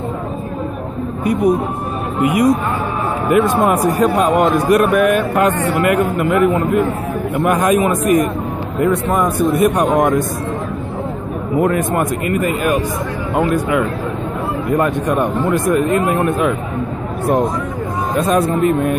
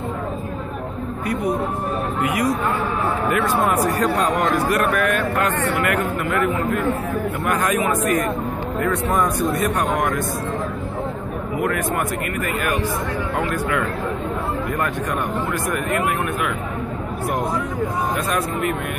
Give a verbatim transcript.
people, the youth, they respond to hip-hop artists, good or bad, positive or negative, no matter you want to pick, no matter how you want to see it, they respond to the hip-hop artists more than they respond to anything else on this earth. They like to cut out more than anything on this earth. So that's how it's gonna be, man.